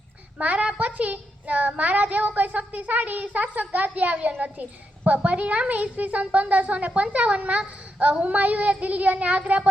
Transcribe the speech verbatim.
મારા પછી મારા જેવો કોઈ શક્તિશાળી શાસક ગાદી આવ્યો નથી. પરિણામે ઈસવીસન પંદરસો ને પંચાવનમાં હુમાયુએ દિલ્હી અને આગ્રા